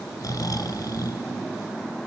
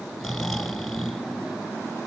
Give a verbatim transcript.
(no speech)